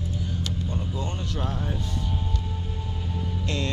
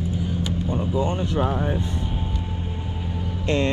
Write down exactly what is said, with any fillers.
I'm gonna go on a drive and